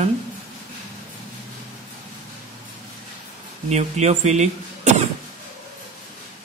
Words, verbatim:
nucleophilic